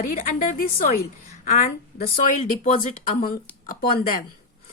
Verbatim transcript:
buried under the soil and the soil deposit among upon them.